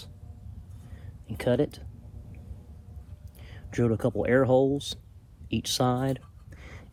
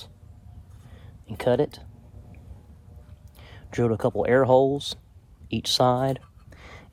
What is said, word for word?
and cut it. Drilled a couple air holes each side,